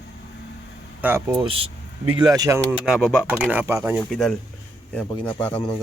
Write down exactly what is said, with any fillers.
Tapos bigla siyang nababa pag inaapakan yung pedal. Ayan, pag inaapakan mo ng